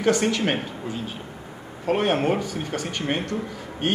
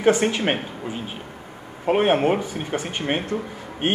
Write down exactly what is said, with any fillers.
significa sentimento hoje em dia. Falou em amor, significa sentimento. E